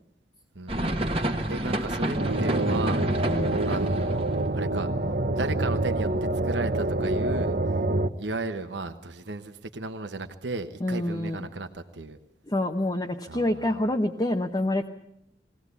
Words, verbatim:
うん。で、なんかそれっていうのは、あの、あれか、誰かの手によって作られたとかいう、いわゆるまあ都市伝説的なものじゃなくて、一う回文明がん。なくなったっていう。そう、もうなんか地球は一回滅びて、また生まれ